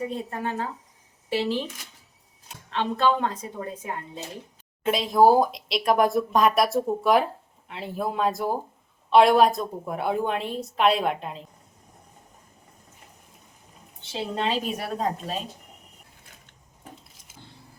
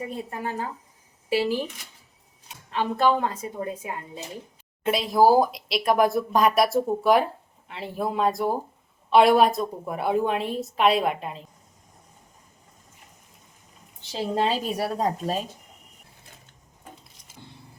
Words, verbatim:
घेताना ना त्यांनी आमकाव मासे थोडेसे आणलेले. इकडे ह्यो एका बाजूक भाताचो कुकर आणि ह्यो माझो अळवाचो कुकर, अळू आणि काळे वाटाणे. शेंगदाणे भिजत घातलंय.